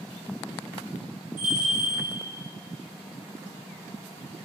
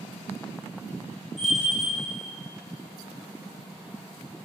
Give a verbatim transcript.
(no speech)